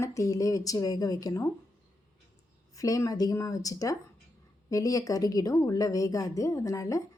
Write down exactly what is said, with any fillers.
தீயிலே வச்சு வேக வைக்கணும். ஃப்ளேம் அதிகமாக வச்சுட்டா வெளியே கருகிடும், உள்ளே வேகாது. அதனால்